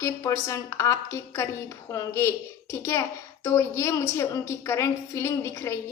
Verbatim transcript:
के पर्सन आपके करीब होंगे, ठीक है। तो ये मुझे उनकी करंट फीलिंग दिख रही